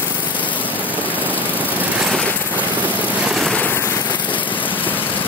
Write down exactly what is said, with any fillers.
(no speech)